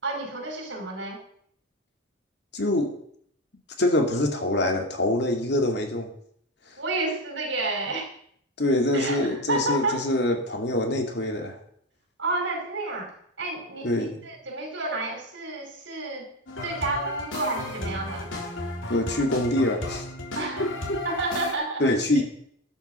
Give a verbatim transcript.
啊，你投的是什么呢？就这个不是投来的，投了一个都没中。我也是的耶。对，这是这是这是朋友内推的。哦，那真的呀？哎，你你是准备做哪样？是是在家工作还是怎么样的？我去工地了。对，去